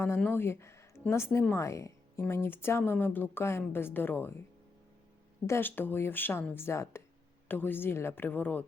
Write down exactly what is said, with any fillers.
А на ноги нас немає, і манівцями ми блукаєм без дороги. Де ж того євшану взяти, того зілля привороту?